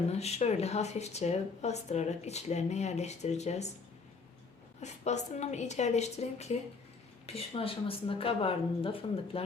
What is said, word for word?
Şöyle hafifçe bastırarak içlerine yerleştireceğiz. Hafif bastırın ama iyice yerleştirin ki pişme aşamasında kabardığında fındıklar